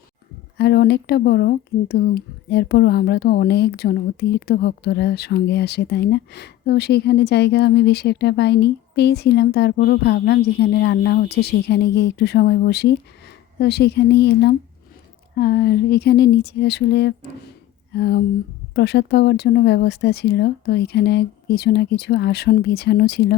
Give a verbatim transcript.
আর অনেকটা বড়, কিন্তু এরপরও আমরা তো অনেকজন অতিরিক্ত ভক্তরা সঙ্গে আসে, তাই না? তো সেইখানে জায়গা আমি বেশি একটা পাইনি, পেয়েছিলাম, তারপরেও ভাবলাম যেখানে রান্না হচ্ছে সেখানে গিয়ে একটু সময় বসি। তো সেখানেই এলাম। আর এখানে নিচে আসলে প্রসাদ পাওয়ার জন্য ব্যবস্থা ছিল, তো এখানে কিছু না কিছু আসন বিছানো ছিল।